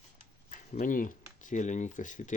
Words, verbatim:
Мені ці лінійки світильників